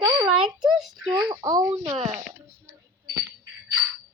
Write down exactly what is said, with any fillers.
don't like this new owner.